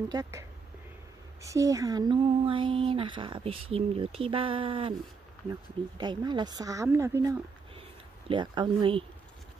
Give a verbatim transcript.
จักสี่หาหน่วยนะคะเอาไปชิมอยู่ที่บ้านเนาะนี่ได้มาละสามแล้วพี่น้องเลือกเอาหน่วย